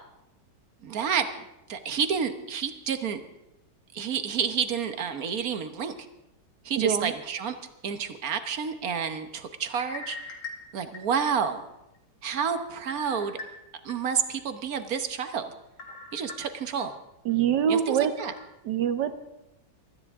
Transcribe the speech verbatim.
that, that he didn't, he didn't, he, he, he didn't, um, he didn't even blink. He just yeah. like jumped into action and took charge. Like, wow, how proud must people be of this child? He just took control. You, you know, things would, like that. You would